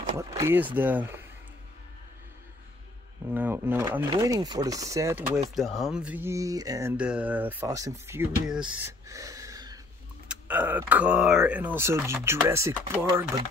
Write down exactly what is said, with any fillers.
What is the... No, no, I'm waiting for the set with the Humvee and the Fast and Furious uh, car and also Jurassic Park, but